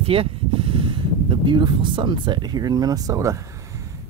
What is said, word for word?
You the beautiful sunset here in Minnesota.